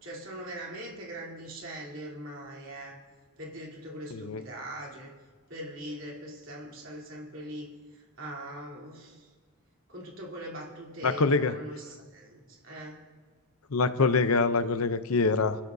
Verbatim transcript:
Cioè sono veramente grandicelli ormai, eh, per dire tutte quelle Sì. stupidaggini, per ridere, per sta- stare sempre lì a- con tutte quelle La battutette che collega, non hanno senso. Eh. la collega, la collega chi era?